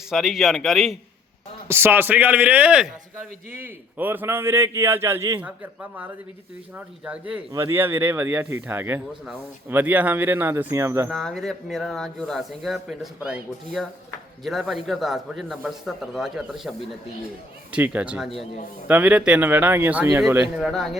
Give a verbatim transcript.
ਸਾਰੀ ਜਾਣਕਾਰੀ। ਸਤਿ ਸ੍ਰੀ ਅਕਾਲ ਵੀਰੇ। ਸਤਿ ਸ੍ਰੀ ਅਕਾਲ ਵੀਰ ਜੀ। ਹੋਰ ਸੁਣਾਓ ਵੀਰੇ, ਕੀ ਹਾਲ ਚਾਲ ਜੀ? ਸਭ ਕਿਰਪਾ ਮਹਾਰਾਜ ਦੀ ਵੀਰ ਜੀ, ਤੁਸੀਂ ਸੁਣਾਓ ਠੀਕ ਠਾਕ ਜੀ? ਵਧੀਆ ਵੀਰੇ, ਵਧੀਆ ਠੀਕ ਠਾਕ ਹੈ। ਹੋਰ ਸੁਣਾਓ? ਵਧੀਆ। ਹਾਂ ਵੀਰੇ, ਨਾਂ ਦੱਸੀ ਆਪਦਾ। ਨਾਂ ਵੀਰੇ ਮੇਰਾ ਨਾਮ ਜੋਰਾ ਸਿੰਘ ਹੈ, ਪਿੰਡ ਸਪਰਾਈ ਕੋਠੀ ਆ, ਜ਼ਿਲ੍ਹਾ ਭਾਜੀ ਗੁਰਦਾਸਪੁਰ ਜੀ, ਨੰਬਰ ਸਤੱਤਰ ਦਾ ਚੁਹੱਤਰ ਛੱਬੀ ਉਨੱਤੀ ਜੀ। ਠੀਕ ਹੈ ਜੀ। ਹਾਂਜੀ ਹਾਂਜੀ। ਤਾਂ ਵੀਰੇ ਤਿੰਨ ਵੈੜਾਂ ਆ ਗਈਆਂ ਸੂਈਆਂ ਕੋਲੇ? ਤਿੰਨ ਵੈੜਾਂ ਆ ਗਈਆਂ,